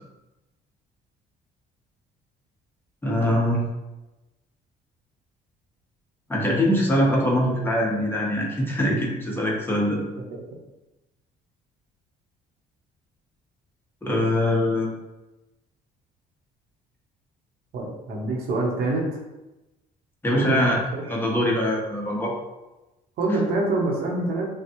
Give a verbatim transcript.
آه، أك- أكيد مش هسألك أطول نهر في العالم إيه ده يعني أكيد أكيد مش هسألك السؤال ده. آه، طيب هديك سؤال تالت. يا قول لي باشا، التلاتة. أنا ده دوري بقى الأربعة. قول لي التلاتة وبسألني تلاتة.